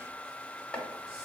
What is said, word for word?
(no speech)